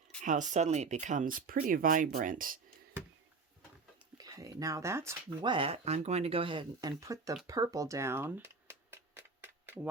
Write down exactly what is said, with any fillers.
how suddenly it becomes pretty vibrant. Okay, now that's wet. I'm going to go ahead and put the purple down